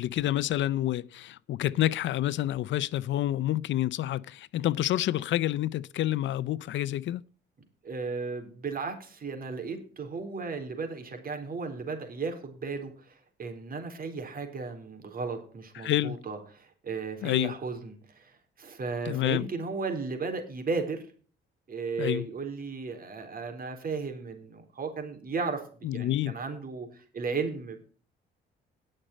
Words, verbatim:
كده مثلًا و وكانت ناجحة مثلًا أو فاشلة، فهو ممكن ينصحك، أنت ما بتشعرش بالخجل إن أنت تتكلم مع أبوك في حاجة زي كده؟ آآ بالعكس أنا لقيت هو اللي بدأ يشجعني، هو اللي بدأ ياخد باله إن أنا في أي حاجة م غلط مش حلو، مضبوطة، آآ فيّا أيوه، حزن، ف تمام، فيمكن هو اللي بدأ يبادر آآ أيوه، يقول لي أ أنا فاهم إنه هو كان يعرف ب يعني كان جميل، عنده العلم